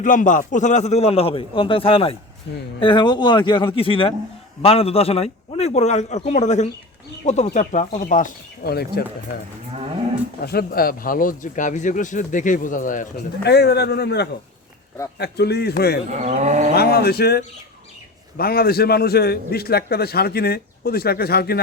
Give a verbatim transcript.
লম্বা প্রথমে রাস্তা থেকে উদানটা হবে ওখান থেকে ছাড়া নাই উদান কি এখন কিছুই না বানানো দুধ আসে নাই অনেক বড় আর কোমরটা দেখেন কত চ্যাপটা কত বাস অনেক চ্যাপটা হ্যাঁ আসলে ভালো গাভী যেগুলো সেটা দেখেই বোঝা যায় আসলে এই রাখো অ্যাকচুয়ালি শোনেন বাংলাদেশে বাংলাদেশের মানুষে বিশ লাখ টাকা সার কিনে পঁচিশ লাখ টাকা সার কিনে